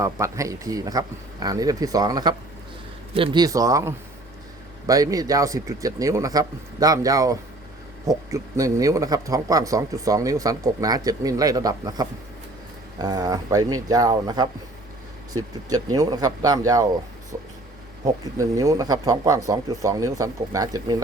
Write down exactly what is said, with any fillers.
ปัดให้อีกทีนะครับอ่านี้เล่มที่สองนะครับเล่มที่สองใบมีดยาว สิบจุดเจ็ด นิ้วนะครับด้ามยาว หกจุดหนึ่ง นิ้วนะครับท้องกว้าง สองจุดสอง นิ้วสันกกหนาเจ็ดมิลไล่ระดับนะครับอ่าใบมีดยาวนะครับ สิบจุดเจ็ด นิ้วนะครับด้ามยาว หกจุดหนึ่ง นิ้วนะครับท้องกว้าง สองจุดสอง นิ้วสันกกหนาเจ็ดมิล